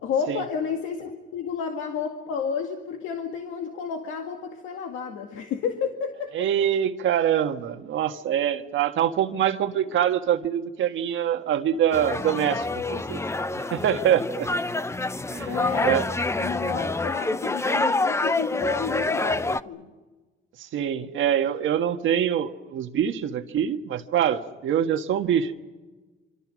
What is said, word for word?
Roupa, Sim. eu nem sei se eu consigo lavar roupa hoje, porque eu não tenho onde colocar a roupa que foi lavada. Ei, caramba! Nossa, é, tá, tá um pouco mais complicado a tua vida do que a minha, a vida doméstica. Sim, é, eu, eu não tenho os bichos aqui, mas claro, eu já sou um bicho.